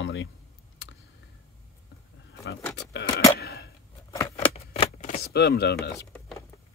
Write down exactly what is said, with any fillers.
comedy. About uh, sperm donors.